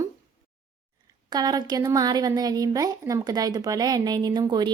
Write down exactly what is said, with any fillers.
കളറൊക്കെ ഒന്ന് മാറി വന്നു കഴിയുമ്പോൾ നമുക്കിതാ ഇതുപോലെ എണ്ണയിൽ നിന്നും കോരി